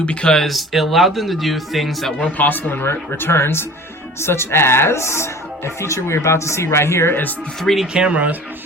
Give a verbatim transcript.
because it allowed them to do things that weren't possible in re returns, such as a feature we're about to see right here is the three D camera